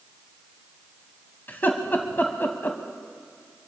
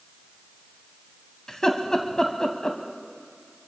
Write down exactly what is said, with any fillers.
(no speech)